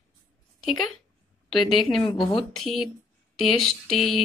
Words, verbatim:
ठीक है, तो ये देखने में बहुत ही टेस्टी